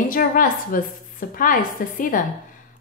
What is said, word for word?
Ranger Russ was surprised to see them.